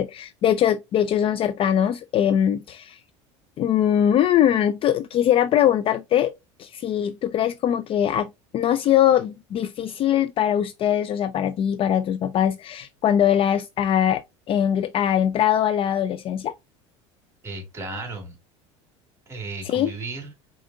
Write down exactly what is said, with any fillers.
De hecho, de hecho son cercanos. Em, mm, tú- quisiera preguntarte si tú crees como que ha- no ha sido difícil para ustedes, o sea, para ti y para tus papás, cuando él ha, ha engr- ha entrado a la adolescencia. Eh, claro, eh, ¿Sí? convivir.